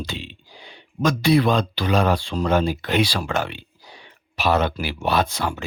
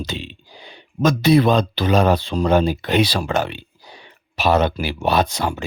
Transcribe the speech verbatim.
બધી વાત ધુલારા સુમરાને કહી સંભળાવી. ફાળકની વાત સાંભળી